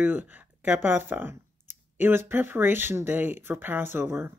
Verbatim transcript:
to Gabbatha. It was preparation day for Passover.